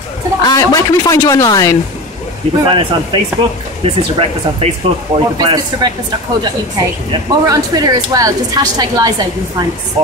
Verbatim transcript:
Uh, where can we find you online? You can find us on Facebook, Business for Breakfast on Facebook, or you or can find us business for breakfast dot co dot U K. Yeah. Or we're on Twitter as well, just hashtag Liza, you'll find us.